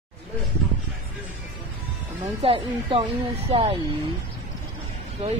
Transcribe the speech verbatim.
我们在运动，因为下雨，所以。